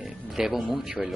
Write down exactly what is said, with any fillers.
Debo mucho el